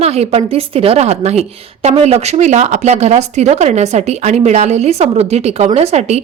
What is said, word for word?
आहे पण ती स्थिर राहत नाही. त्यामुळे लक्ष्मीला आपल्या घरात स्थिर करण्यासाठी आणि मिळालेली समृद्धी टिकवण्यासाठी